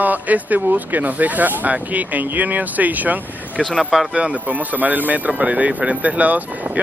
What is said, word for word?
Este bus que nos deja aquí en Union Station, que es una parte donde podemos tomar el metro para ir a diferentes lados.